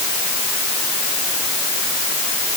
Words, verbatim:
(no speech)